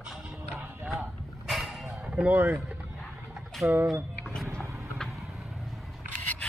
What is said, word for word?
Good morning. Uh,